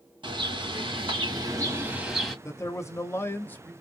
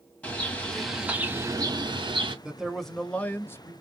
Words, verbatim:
that there was an alliance